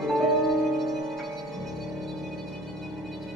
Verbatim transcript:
(no speech)